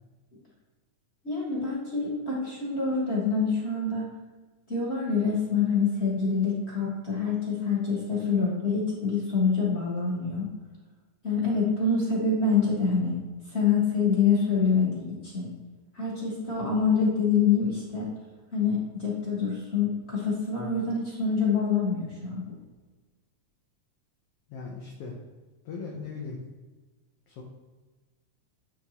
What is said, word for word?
Yani, belki bak şunu doğru dedin, hani, şu anda diyorlar ya resmen, hani, sevgililik kalktı, herkes herkesle flört ve hiçbir sonuca bağlanmıyor. Yani, evet, bunun sebebi bence de, hani, seven sevdiğine söylemediği için. Herkes de o aman reddedilmeyeyim, işte, hani, cepte dursun kafası var. O yüzden hiç sonuca bağlanmıyor şu an. Yani işte böyle ne bileyim, so-